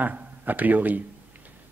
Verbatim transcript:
un, a priori.